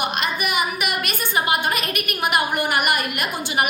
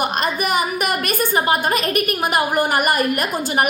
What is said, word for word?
அது அந்த பேசிஸில் பார்த்தோன்னா எடிட்டிங் வந்து அவ்வளோ நல்லா இல்லை, கொஞ்சம் நல்லா